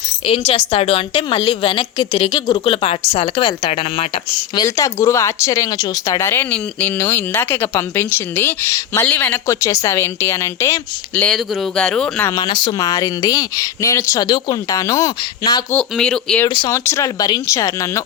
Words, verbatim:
ఏం చేస్తాడు అంటే మళ్ళీ వెనక్కి తిరిగి గురుకుల పాఠశాలకు వెళ్తాడనమాట. వెళ్తే ఆ గురువు ఆశ్చర్యంగా చూస్తాడు. అరే నిన్ను ఇందాకే పంపించింది, మళ్ళీ వెనక్కి వచ్చేసావేంటి అని అంటే, లేదు గురువుగారు నా మనస్సు మారింది, నేను చదువుకుంటాను, నాకు మీరు ఏడు సంవత్సరాలు భరించారు నన్ను,